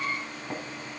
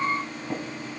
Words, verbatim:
(no speech)